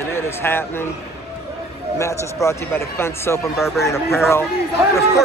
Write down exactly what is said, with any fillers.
And it is happening. Match is brought to you by Defense Soap and Barbarian Apparel. And of course,